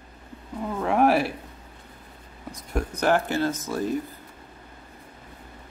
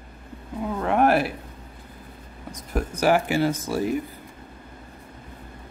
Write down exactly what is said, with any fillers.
All right, let's put Zach in his sleeve.